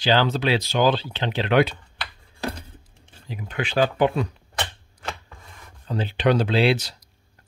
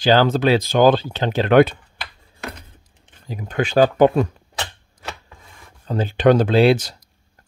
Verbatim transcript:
jams the blade so that you can't get it out. You can push that button and they'll turn the blades